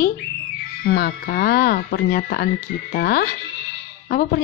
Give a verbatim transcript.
maka pernyataan kita apa pernyataan